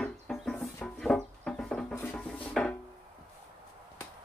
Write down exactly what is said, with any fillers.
(no speech)